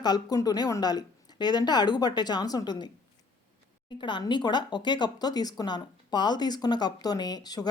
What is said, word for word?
కలుపుకుంటూనే ఉండాలి, లేదంటే అడుగు పట్టే ఛాన్స్ ఉంటుంది. ఇక్కడ అన్నీ కూడా ఒకే కప్తో తీసుకున్నాను. పాలు తీసుకున్న కప్తోనే షుగర్